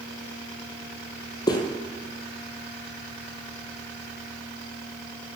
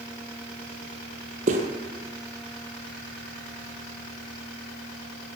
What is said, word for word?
(no speech)